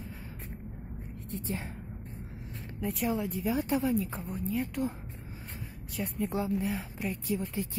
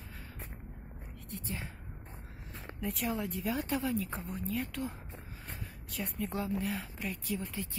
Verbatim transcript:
Видите, начало девятого, никого нету. Сейчас мне главное пройти вот эти